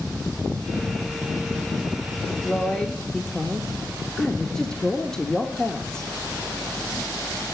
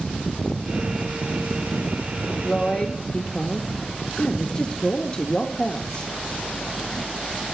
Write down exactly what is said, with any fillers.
Lloyd, he cried, I was just going to your house.